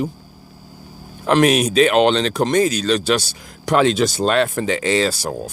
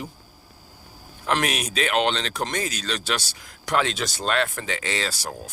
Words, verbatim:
I mean, they all in the committee look just probably just laughing their ass off.